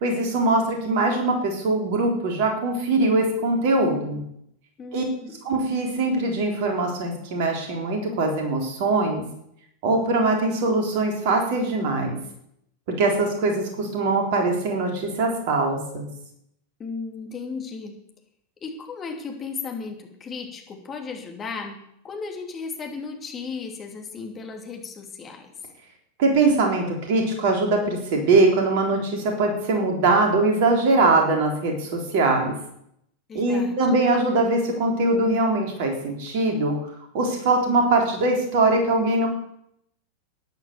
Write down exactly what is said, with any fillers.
pois isso mostra que mais de uma pessoa ou grupo já conferiu esse conteúdo. E Hum, desconfie sempre de informações que mexem muito com as emoções ou prometem soluções fáceis demais, porque essas coisas costumam aparecer em notícias falsas. hum, entendi. E como é que o pensamento crítico pode ajudar quando a gente recebe notícias assim pelas redes sociais? Ter pensamento crítico ajuda a perceber quando uma notícia pode ser mudada ou exagerada nas redes sociais. E Verdade. também ajuda a ver se o conteúdo realmente faz sentido ou se falta uma parte da história que alguém não